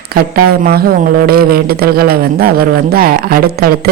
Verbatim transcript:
கட்டாயமாக உங்களுடைய வேண்டுதல்களை வந்து அவர் வந்து அடுத்தடுத்து